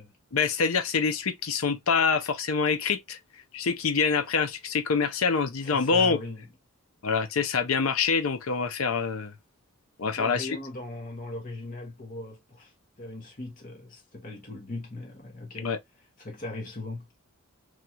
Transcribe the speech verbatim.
Ben, c'est-à-dire c'est les suites qui sont pas forcément écrites, tu sais, qui viennent après un succès commercial en se disant bon, oui. Voilà, tu sais, ça a bien marché, donc on va faire, euh, on va faire la suite. Dans, dans l'original pour, pour faire une suite, c'était pas du tout le but, mais ouais, ok. Ouais. C'est vrai que ça arrive souvent.